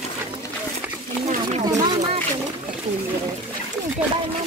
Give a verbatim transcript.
Nó ma cho nó. Thì cái đây nó